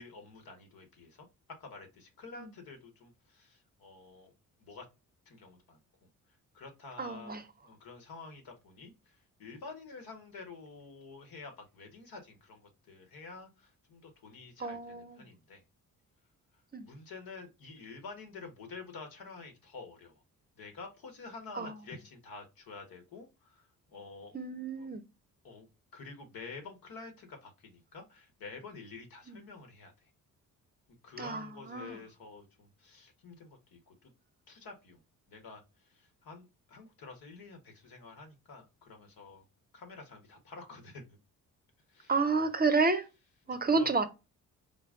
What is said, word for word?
업무 난이도에 비해서 아까 말했듯이 클라이언트들도 좀 어, 뭐 같은 경우도 많고 그렇다 어, 네. 어, 그런 상황이다 보니 일반인을 상대로 해야 막 웨딩 사진 그런 것들 해야 좀 더 돈이 잘 되는 어, 편인데 음, 문제는 이 일반인들은 모델보다 촬영하기 더 어려워. 내가 포즈 하나하나 어, 디렉션 다 줘야 되고 어, 음, 어, 그리고 매번 클라이언트가 바뀌니까 매번 일일이 다 음, 설명을 해야 돼. 그런 아, 것에서 좀 힘든 것도 있고 또 투자 비용. 내가 한, 한국 들어서 일, 이 년 백수 생활 하니까 그러면서 카메라 장비 다 팔았거든. 아, 그래? 아, 그건 좀 어, 아,